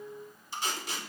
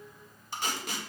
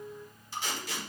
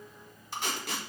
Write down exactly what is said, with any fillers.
(no speech)